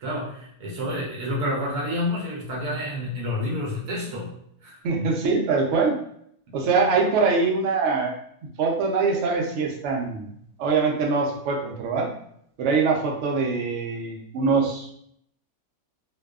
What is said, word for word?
Claro, eso e es lo que recordaríamos y estaría en en los libros de texto. Sí, tal cual. O sea, hay por ahí una foto, nadie sabe si es tan, obviamente no se puede comprobar, pero hay una foto de unos